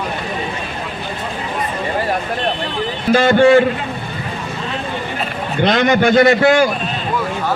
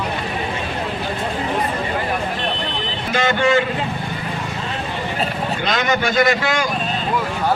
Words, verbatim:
గ్రామ ప్రజలకు